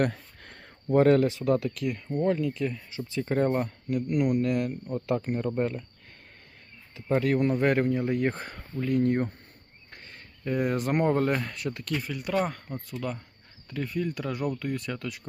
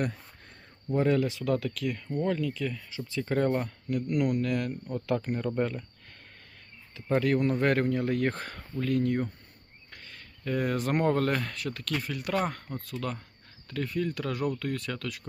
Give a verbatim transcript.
Варили сюди такі вольники, щоб ці крила не, ну, не, отак не робили. Тепер рівно вирівняли їх у лінію. Замовили ще такі фільтра от сюди. Три фільтра жовтою сіточкою.